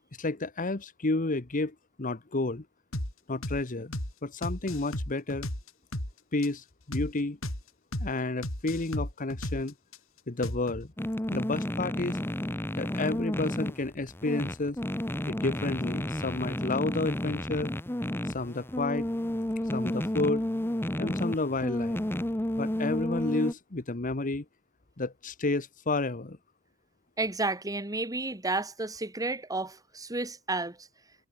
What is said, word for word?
It's like the Alps give you a gift, not gold, not treasure, but something much better: peace, beauty, and a feeling of connection with the world. The best part is that every person can experience it differently. Some might love the adventure, some the quiet, some the food, and some the wildlife. But everyone lives with a memory that stays forever. Exactly, and maybe that's the secret of Swiss Alps.